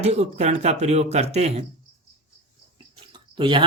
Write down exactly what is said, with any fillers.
उपकरण का प्रयोग करते हैं तो यहाँ